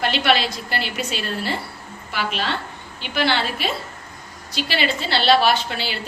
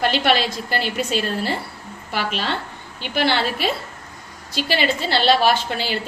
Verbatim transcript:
Pallipalayam chicken எப்படி செய்கிறதுன்னு பார்க்கலாம். இப்போ நான் அதுக்கு சிக்கன் எடுத்து நல்லா வாஷ் பண்ணி எடுத்து